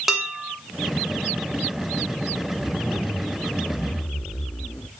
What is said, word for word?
(no speech)